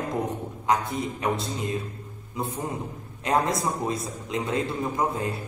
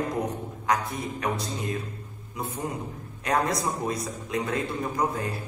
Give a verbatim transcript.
porco, aqui é o dinheiro. No fundo, é a mesma coisa, lembrei do meu provérbio.